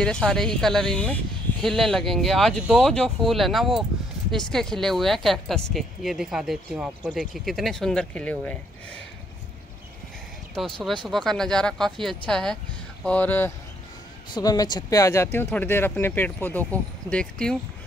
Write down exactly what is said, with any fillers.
धीरे सारे ही कलर इनमें खिलने लगेंगे। आज दो जो फूल है ना वो इसके खिले हुए हैं, कैक्टस के। ये दिखा देती हूँ आपको, देखिए कितने सुंदर खिले हुए हैं। तो सुबह सुबह का नज़ारा काफ़ी अच्छा है। और सुबह मैं छत पे आ जाती हूँ, थोड़ी देर अपने पेड़ पौधों को देखती हूँ